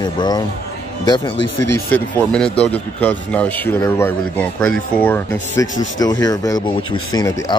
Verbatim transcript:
bro. Definitely C D sitting for a minute though, just because it's not a shoe that everybody really going crazy for. And six is still here available, which we've seen at the